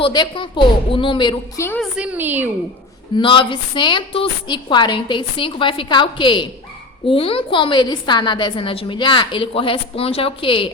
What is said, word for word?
poder compor o número quinze mil novecentos e quarenta e cinco, vai ficar o quê? O um, como ele está na dezena de milhar, ele corresponde ao quê?